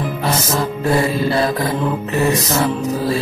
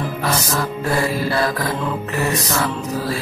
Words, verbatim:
Asap dari ledakan nuklir Samsung